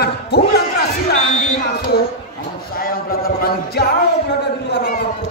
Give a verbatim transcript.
Bulan Rasilan dimaksud. Namun sayang berada paling jauh berada di luar